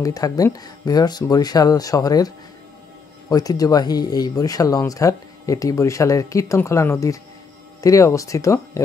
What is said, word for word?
সঙ্গে থাকবেন ভিউয়ার্স। বরিশাল শহরের ঐতিহ্যবাহী এই বরিশাল লঞ্চঘাট, এটি বরিশালের কীর্তনখোলা নদীর তীরে অবস্থিত।